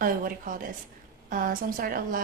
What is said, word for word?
uh, what do you call this? Uh, some sort of